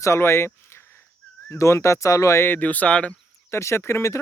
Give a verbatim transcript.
चालू आहे, दोन तास चालू आहे दिवसाआड. तर शेतकरी मित्र